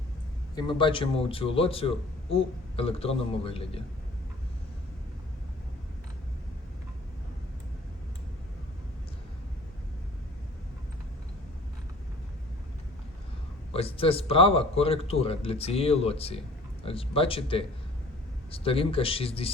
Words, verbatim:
І ми бачимо цю лоцію у електронному вигляді. Ось це справа коректура для цієї лоції. Ось бачите, сторінка шістдесят.